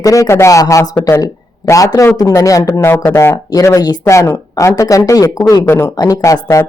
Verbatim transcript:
దగ్గరే కదా హాస్పిటల్, రాత్రవుతుందని అంటున్నావు కదా, ఇరవై ఇస్తాను, అంతకంటే ఎక్కువ ఇవ్వను అని కాస్త